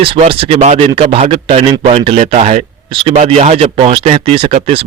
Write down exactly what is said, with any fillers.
इस वर्ष के बाद इनका भाग्य टर्निंग पॉइंट लेता है। इसके बाद यहाँ जब पहुँचते हैं तीस इकतीस